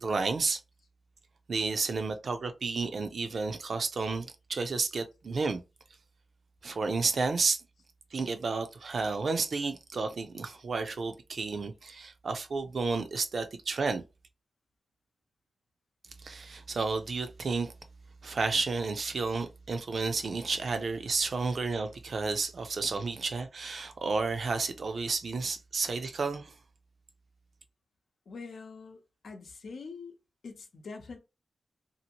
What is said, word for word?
the lines, the cinematography, and even costume choices get memed. For instance, think about how Wednesday Gothic wardrobe became a full-blown aesthetic trend. So, do you think fashion and film influencing each other is stronger now because of social media, or has it always been s- cyclical? Well, I'd say it's definitely